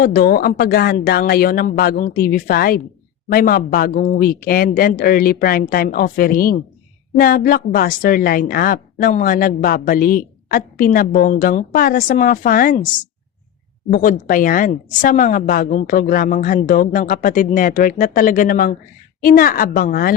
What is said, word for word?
Todo ang paghahanda ngayon ng bagong T V five. May mga bagong weekend and early primetime offering na blockbuster lineup ng mga nagbabalik at pinabonggang para sa mga fans. Bukod pa yan sa mga bagong programang handog ng kapatid network na talaga namang inaabangan